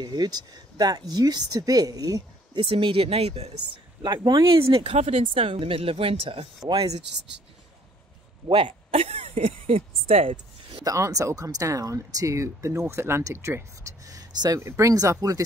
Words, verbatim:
that used to be its immediate neighbours. Like, why isn't it covered in snow in the middle of winter? Why is it just wet instead? The answer all comes down to the North Atlantic Drift. So it brings up all of this